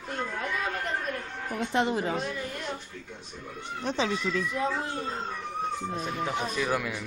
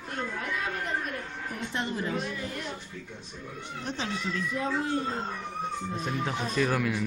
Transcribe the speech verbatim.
Porque está duro. ¿Dónde está el bisturí?